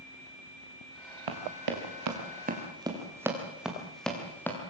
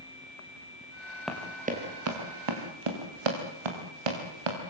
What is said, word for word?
(no speech)